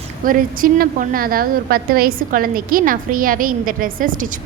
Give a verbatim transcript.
ஒரு சின்ன பொண்ணு, அதாவது ஒரு பத்து வயசு குழந்தைக்கு நான் ஃப்ரீயாகவே இந்த ட்ரெஸ்ஸை ஸ்டிச்